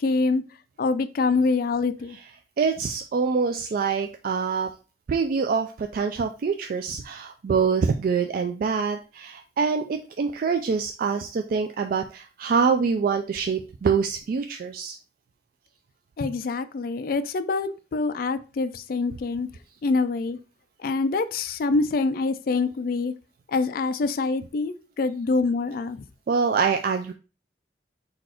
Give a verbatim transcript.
came or become reality. It's almost like a preview of potential futures, both good and bad, and it encourages us to think about how we want to shape those futures. Exactly. It's about proactive thinking in a way. And that's something I think we as a society could do more of. Well, I agree.